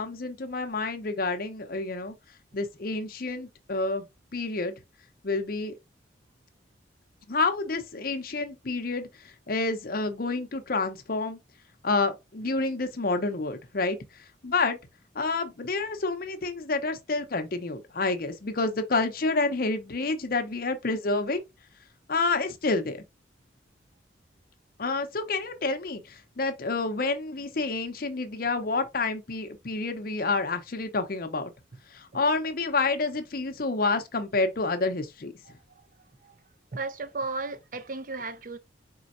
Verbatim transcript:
comes into my mind regarding uh, you know this ancient uh, period will be how this ancient period is uh, going to transform uh, during this modern world, right? But uh, there are so many things that are still continued, I guess, because the culture and heritage that we are preserving uh, is still there. Uh, so can you tell me that uh, when we say ancient India, what time pe- period we are actually talking about? Or maybe why does it feel so vast compared to other histories? First of all, I think you have chosen